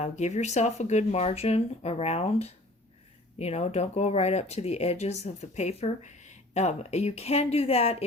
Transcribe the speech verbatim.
Uh, give yourself a good margin around. You know, don't go right up to the edges of the paper. Um, you can do that